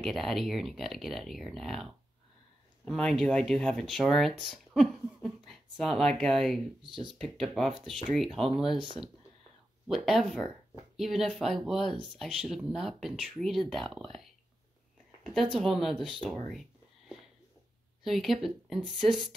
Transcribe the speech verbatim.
Get out of here, and you got to get out of here now. And mind you, I do have insurance. It's not like I was just picked up off the street, homeless, and whatever. Even if I was, I should have not been treated that way. But that's a whole nother story. So he kept insisting